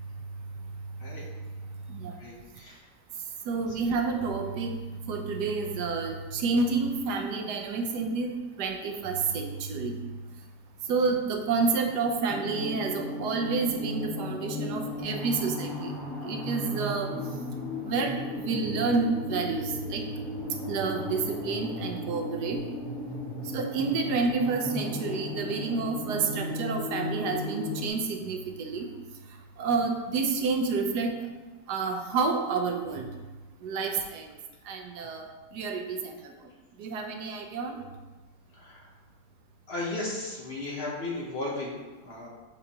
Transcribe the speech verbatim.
Yeah. So we have a topic for today is uh, changing family dynamics in the twenty-first century. So the concept of family has always been the foundation of every society. It is uh, where we learn values like love, discipline, and cooperate. So, in the twenty-first century, the meaning of a structure of family has been changed significantly. Uh, this change reflects uh, how our world, lifestyles, and uh, priorities have evolved. Do you have any idea on it? Uh, yes, we have been evolving. Uh,